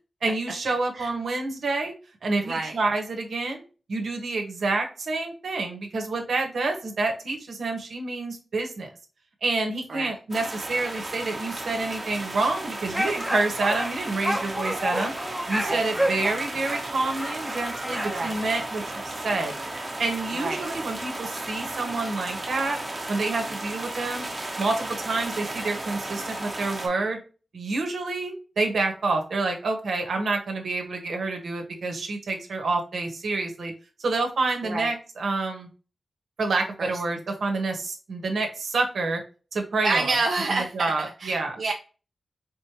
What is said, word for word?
and you show up on Wednesday, and if he Right. tries it again, you do the exact same thing because what that does is that teaches him she means business. And he can't Right. necessarily say that you said anything wrong because you didn't curse at him, you didn't raise your voice at him. You said it very, very calmly and gently, but you Right. meant what you said. And Right. usually when people see someone like that, when they have to deal with them multiple times, they see they're consistent with their word, usually they back off. They're like, "Okay, I'm not gonna be able to get her to do it because she takes her off day seriously." So they'll find the Right. next, um, for lack of better words, Person. they'll find the next the next sucker to prey I on in the know. job. Yeah. Yeah.